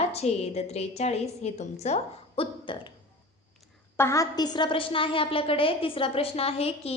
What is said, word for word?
छेद त्रेचाळीस हे तुमचं उत्तर. पहा तिसरा प्रश्न आहे आपल्याकडे. तिसरा प्रश्न आहे की